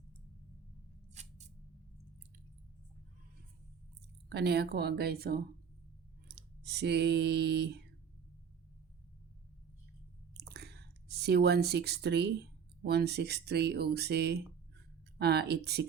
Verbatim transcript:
Kani ako guys, oh. Si si one six three one six three o si uh, eight six